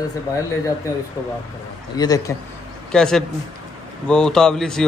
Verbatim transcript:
से बाहर ले जाते हैं और इसको बात करवाते हैं। ये देखें कैसे वो उतावली सी